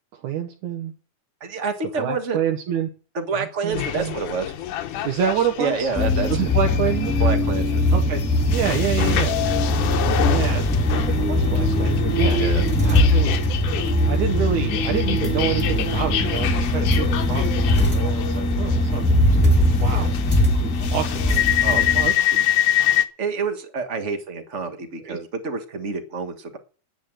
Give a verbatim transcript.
Klansman? I yeah, I The think that was it. BlacKkKlansman? The BlacKkKlansman, that's what it was. Uh, Is that what it was? Yeah, yeah, that that's Was it The BlacKkKlansman? BlacKkKlansman. Okay. Yeah, yeah, yeah, yeah. Yeah. It was BlacKkKlansman, yeah. Yeah. I didn't really I didn't even know anything about it, you know, I just kinda came across it, and I was like, "Oh, this sounds interesting." Wow. Awesome. Oh, Oh, that's cool. it it was I I hate saying a comedy because but there was comedic moments about